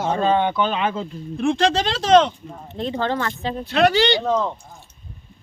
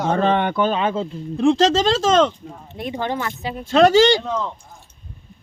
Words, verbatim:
রূপটা দেবে তো দেখি ধরো মাছটাকে ছাড়া দি